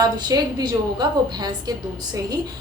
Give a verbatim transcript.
अभिषेक भी जो होगा वो भैंस के दूध से ही